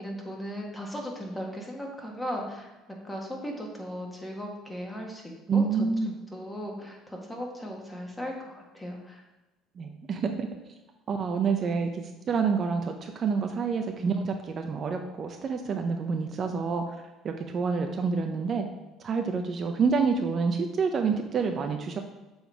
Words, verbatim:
있는 돈은 다 써도 된다 이렇게 생각하면 약간 소비도 더 즐겁게 할 수 있고 음. 저축도 더 차곡차곡 잘 쌓일 것 같아요. 네. 어 오늘 제가 이렇게 지출하는 거랑 저축하는 거 사이에서 균형 잡기가 좀 어렵고 스트레스 받는 부분이 있어서 이렇게 조언을 요청드렸는데 잘 들어 주시고 굉장히 좋은 실질적인 팁들을 많이 주셨